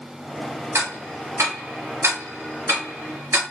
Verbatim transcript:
(no speech)